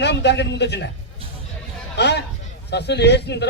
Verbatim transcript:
దానికంటే ముందు వచ్చిన అసలు వేసిన